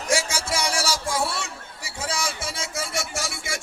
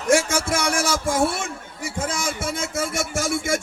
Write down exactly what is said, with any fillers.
एकत्र आलेला पाहून मी खऱ्या अर्थाने कर्जत तालुक्याची